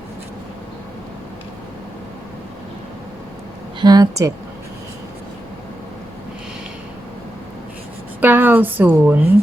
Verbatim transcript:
ห้าเจ็ดเก้าศูนย์